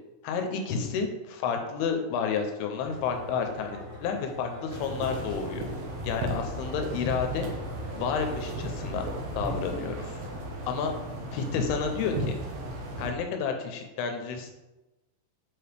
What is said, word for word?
her ikisi farklı varyasyonlar, farklı alternatifler ve farklı sonlar doğuruyor. Yani aslında irade varmışçasına davranıyoruz. Ama Fichte sana diyor ki, her ne kadar çeşitlendirirsin,